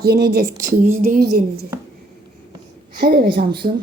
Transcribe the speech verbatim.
Yeneceğiz ki yüzde yüz yeneceğiz. Hadi be Samsun.